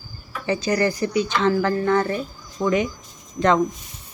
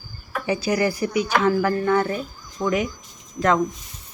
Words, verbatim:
याची रेसिपी छान बनणार आहे पुढे जाऊन.